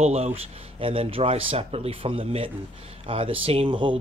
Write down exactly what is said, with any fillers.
pull out and then dry separately from the mitten. Uh, the same holds